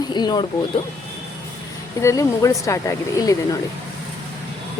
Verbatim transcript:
ಇಲ್ಲಿ ನೋಡ್ಬೋದು ಇದರಲ್ಲಿ ಮುಗುಳು ಸ್ಟಾರ್ಟ್ ಆಗಿದೆ, ಇಲ್ಲಿದೆ ನೋಡಿ,